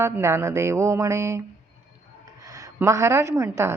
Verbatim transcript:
ज्ञानदेवो म्हणे. महाराज म्हणतात,